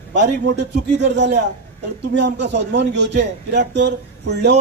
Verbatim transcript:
बारीक मोठ्यो चुकी जर जाल्या जाल्यार तुमी आमकां सदमोन घेवचें, कित्याक तर फुडल्या